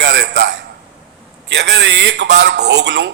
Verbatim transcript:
रहता है कि अगर एक बार भोग लूं